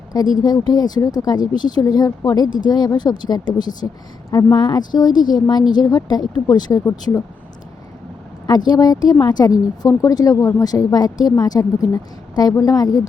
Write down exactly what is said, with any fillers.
তাই দিদিভাই উঠে গেছিলো। তো কাজের পিসি চলে যাওয়ার পরে দিদিভাই আবার সবজি কাটতে বসেছে। আর মা আজকে ওইদিকে মা নিজের ঘরটা একটু পরিষ্কার করছিল। আজকে বাজার থেকে মাছ আনিনি, ফোন করেছিল বরমশাই বাজার থেকে মাছ আনবো কিনা, তাই বললাম আজকে